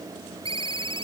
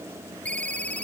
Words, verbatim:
(no speech)